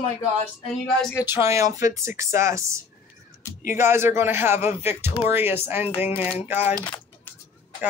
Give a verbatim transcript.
Oh my gosh, and you guys get triumphant success. You guys are going to have a victorious ending, man. God. God.